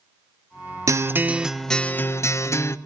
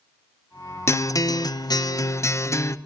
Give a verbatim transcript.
(no speech)